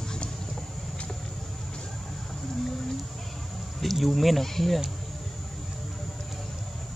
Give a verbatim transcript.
Di Yumen aku ya.